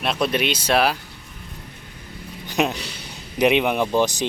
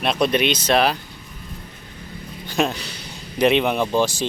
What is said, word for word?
Nako diri sa diri mga bossy